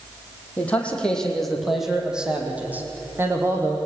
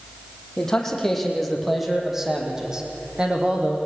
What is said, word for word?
Intoxication is the pleasure of savages, and of all those